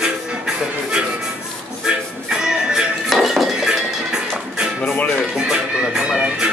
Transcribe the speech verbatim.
No lo moleste, compadre, con la cámara.